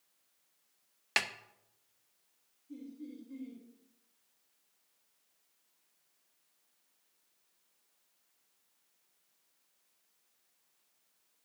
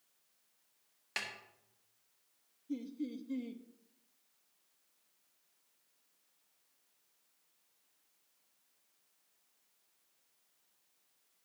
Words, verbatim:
(no speech)